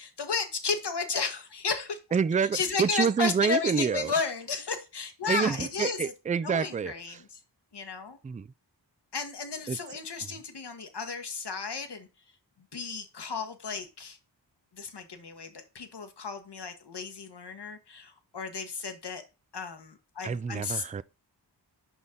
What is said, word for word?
the witch, keep the witch out. Exactly. She's making us question everything we've learned. Yeah, it is. Exactly. Totally ingrained, you know? Mm-hmm. And and then it's, it's so interesting to be on the other side and be called, like, this might give me away, but people have called me, like, lazy learner, or they've said that um, I, I've I'm, never heard.